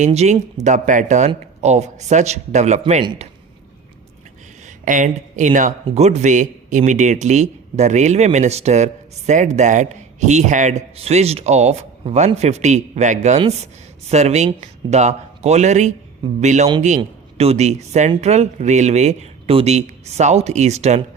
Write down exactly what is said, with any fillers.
changing the pattern of such development. And in a good way, immediately the railway minister said that he had switched off one hundred fifty wagons serving the colliery belonging to the Central Railway to the southeastern